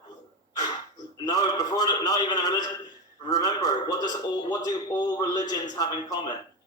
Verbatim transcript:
No, before the, not even a religion. Remember, what does all, what do all religions have in common?